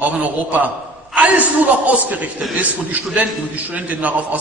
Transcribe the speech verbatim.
auch in Europa alles nur noch ausgerichtet ist und die Studenten und die Studentinnen darauf